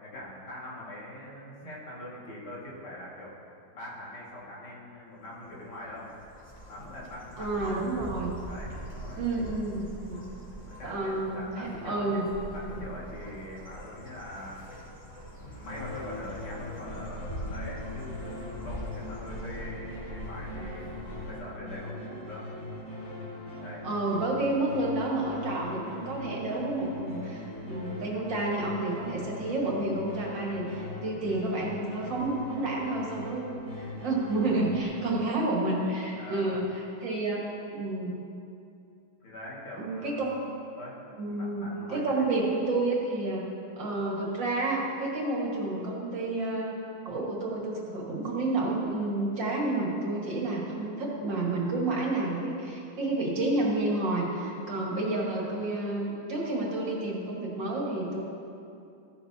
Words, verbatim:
Với cả ba năm mà mới xét tăng lương kịp thôi, chứ không phải là kiểu ba tháng hay sáu tháng hay một năm như kiểu bên ngoài đâu. Nó là tăng. À đúng rồi. Đấy. Ừ ừ. Ờ ừ. Bạn kiểu là chỉ mà giống như là máy nó còn ở nhà còn ở đấy không nhưng mà tôi thuê bên ngoài thì bây giờ bên đây không đủ đâu. Ờ với cái mức lương đó mà ở trọ thì cũng có thể đối với một bên con trai như ông thì có thể sẽ thiếu, bởi vì con trai thì tiêu tiền có vẻ hơi phóng phóng đãng hơn so với con gái của mình. Ừ. À, thì ờ, ừ, thì đấy kiểu cái công ơi bạn ừm, bạn cái hỏi tiếp đi. công việc của tôi á thì ờ, thật ra á, cái cái môi trường công ty ờ, cũ của tôi tôi cũng không đến nỗi ừm, chán, nhưng mà tôi chỉ là không thích mà mình cứ mãi làm cái cái, cái vị trí nhân viên hoài. Còn bây giờ tôi ờ, trước khi mà tôi đi tìm công việc mới thì tôi